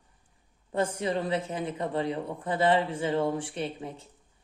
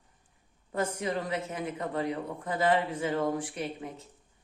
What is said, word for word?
Basıyorum ve kendi kabarıyor. O kadar güzel olmuş ki ekmek.